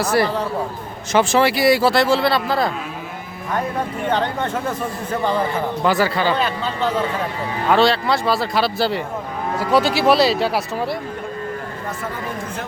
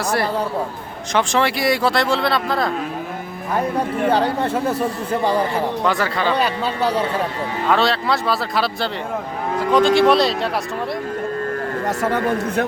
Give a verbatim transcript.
আছে সব সময় কি এই কথাই বলবেন আপনারা? আড়াই মাস হলে চলতেছে বাজার খারাপ। বাজার খারাপ এক মাস বাজার খারাপ আরো এক মাস বাজার খারাপ যাবে। কত কি বলে এটা কাস্টমারে?